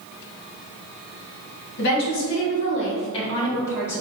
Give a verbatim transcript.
The bench was fitted with a lathe, and on it were parts of